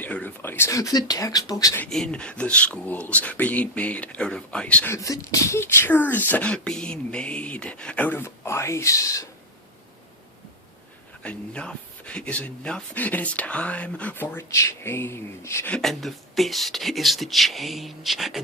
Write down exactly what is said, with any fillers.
out of ice. The textbooks in the schools being made out of ice. The teachers being made out of ice. Enough is enough, and it's time for a change. And the fist is the change, and